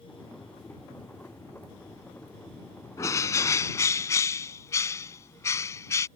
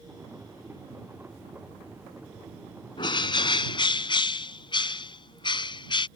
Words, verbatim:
(no speech)